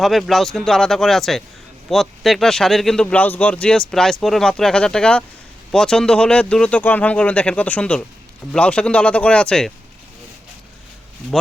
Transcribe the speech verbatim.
হবে ব্লাউজ কিন্তু আলাদা করে আছে, প্রত্যেকটা শাড়ির কিন্তু ব্লাউজ গর্জিয়াস, প্রাইস পড়বে মাত্র এক হাজার টাকা। পছন্দ হলে দ্রুত কনফার্ম করবেন। দেখেন কত সুন্দর, ব্লাউজটা কিন্তু আলাদা করে আছে।